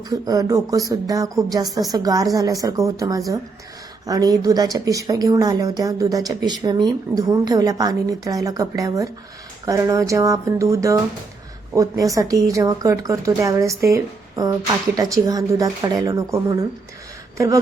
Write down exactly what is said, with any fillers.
डोकं सुद्धा खूप जास्त असं गार झाल्यासारखं होतं माझं. आणि दुधाच्या पिशव्या घेऊन आल्या होत्या. दुधाच्या पिशव्या मी धुवून ठेवल्या पाणी नितळायला कपड्यावर, कारण जेव्हा आपण दूध ओतण्यासाठी जेव्हा कट करतो त्यावेळेस ते पाकिटाची घाण दुधात पडायला नको म्हणून. तर बघ